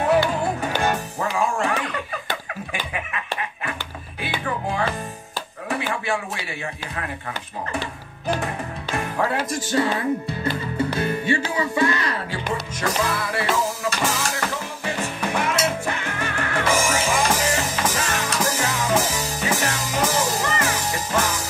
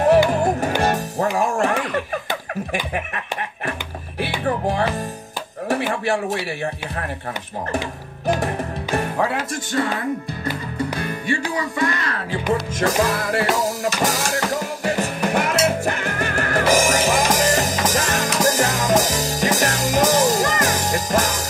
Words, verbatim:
Well, all right. Here you go, boy. Let me help you out of the way there. Your, your hand is kind of small. Oh, that's it, son. You're doing fine. You put your body on the party, cause it's party time. Party time. We gotta get down low. It's party.